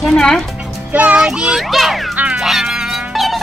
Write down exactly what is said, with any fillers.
ใช่ไหมเกิดดีแก่